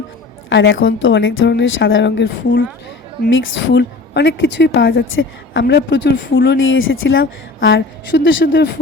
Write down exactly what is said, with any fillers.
আর এখন তো অনেক ধরনের সাদা রঙের ফুল, মিক্সড ফুল অনেক কিছুই পাওয়া যাচ্ছে। আমরা প্রচুর ফুলও নিয়ে এসেছিলাম আর সুন্দর সুন্দর ফুল